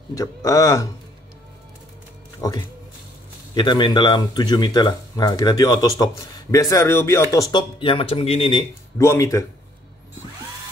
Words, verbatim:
Sekejap. Ah. Okey. Kita main dalam tujuh meter lah. Ha, kita tengok auto stop. Biasa Ryobi auto stop yang macam gini ni dua meter.